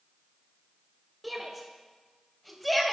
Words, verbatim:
Damn it! Damn